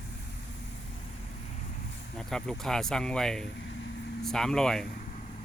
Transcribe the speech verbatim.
นะครับลูกค้าสั่งไว้สามร้อย